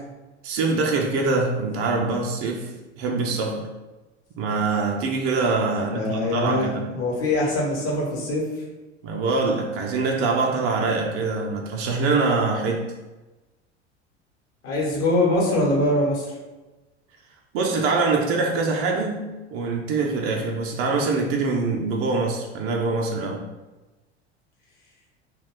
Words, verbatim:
الصيف داخل كده، انت عارف بقى الصيف يحب السفر. ما تيجي كده نطلع طلعة آه، كده؟ هو في إيه أحسن من السفر في الصيف؟ ما بقول لك عايزين نطلع بقى طلعة رايقة كده، ما ترشح لنا حتة. عايز جوه مصر ولا بره مصر؟ بص تعالى نقترح كذا حاجة ونتفق في الآخر، بس تعالى مثلا نبتدي من بجوه مصر، خلينا جوه مصر الأول.